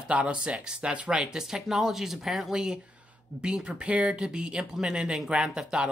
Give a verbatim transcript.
Auto six. That's right, this technology is apparently being prepared to be implemented in Grand Theft Auto